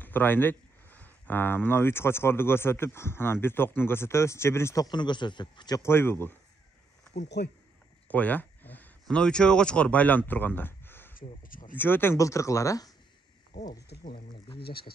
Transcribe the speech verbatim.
chiqib turayın deydi. Buna üç qo'chqorni ko'rsatib, ana bir to'qni ko'rsatamiz. Che birinchi to'qni ko'rsatib. Che qo'ybi bu. Bu qo'y. Qo'y, ha? Buna uchovi qo'chqor baylanib turganlar. Uchovi qo'chqor. Uchovi teng biltirqilar, ha? O, biltirqilar. Bir yoshga